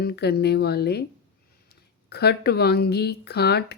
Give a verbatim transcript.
करने वाले खटवांगी खाट